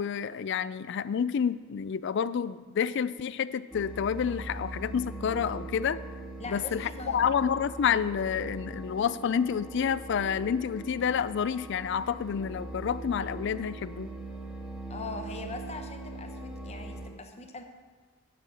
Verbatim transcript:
يعني ممكن يبقى برضو داخل فيه حتة توابل او حاجات مسكرة او كده. لا بس بص الحقيقة أول مرة أسمع ال- الوصفة اللي أنتي قلتيها، فاللي أنتي قلتيه ده لا ظريف، يعني أعتقد إن لو جربت مع الأولاد هيحبوه. اه هي بس عشان تبقى سويت، يعني تبقى سويت